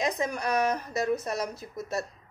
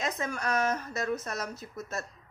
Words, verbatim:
S M A Darussalam Ciputat.